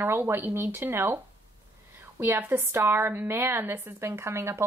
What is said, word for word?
What you need to know. We have the star. Man, this has been coming up a